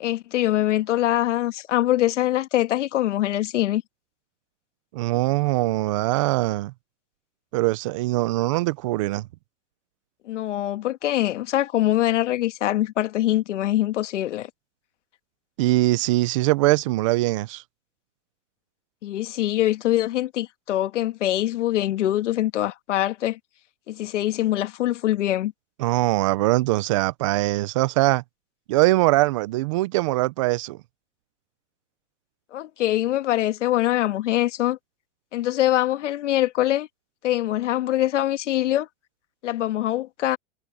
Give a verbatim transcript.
Este, yo me meto las hamburguesas en las tetas y comemos en el cine. No, ah, pero esa, y no, no nos descubrirán. No, porque, o sea, ¿cómo me van a revisar mis partes íntimas? Es imposible. Y sí, sí se puede simular bien eso. Y sí, yo he visto videos en TikTok, en Facebook, en YouTube, en todas partes. Y sí se disimula full, full bien. No, ah, pero entonces, para eso, o sea, yo doy moral, ma- doy mucha moral para eso. Ok, me parece, bueno, hagamos eso. Entonces vamos el miércoles, pedimos las hamburguesas a domicilio, las vamos a buscar.